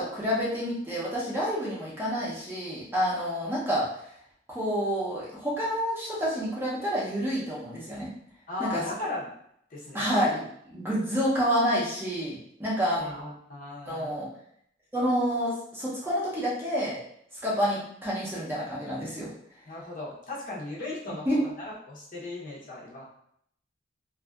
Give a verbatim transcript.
比べてみて、私ライブにも行かないし、あの、なんか、こう、他の人たちに比べたら緩いと思うんですよね。なんか、ああ、だからですね。はい。グッズを買わないし、なんか、あの、その、卒コンの時だけスカパに加入するみたいな感じなんですよ。なるほど。確かに緩い人の方が長く推してるイメージあります。